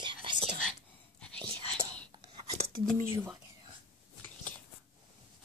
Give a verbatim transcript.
Avec les vannes. Avec les vannes. Attends, t'es demi, je vois.